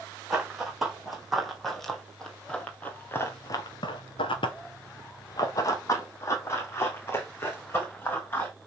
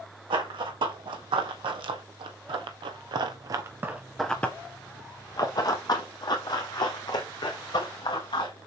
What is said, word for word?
(no speech)